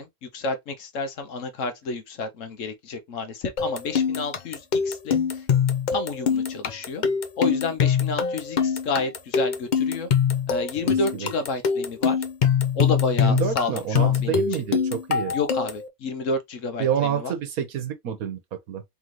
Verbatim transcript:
yükseltmek istersem anakartı da yükseltmem gerekecek maalesef. Ama beş bin altı yüz X ile tam uyumlu çalışıyor. O yüzden beş bin altı yüz X gayet güzel götürüyor. yirmi dört gigabayt RAM'i var. O da bayağı sağlam şu an benim için. Çok iyi. Yok abi, yirmi dört gigabayt RAM'i var. Bir on altı bir sekizlik modülü takılı.